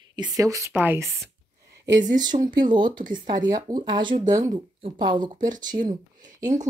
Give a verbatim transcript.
e seus pais. Existe um piloto que estaria ajudando o Paulo Cupertino, inclusive